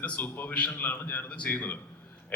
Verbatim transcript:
സൂപ്പർവിഷനിലാണ് ഞാനിത് ചെയ്യുന്നത്.